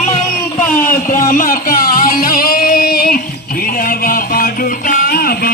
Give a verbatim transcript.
శ్రమకాలం Virava పడుట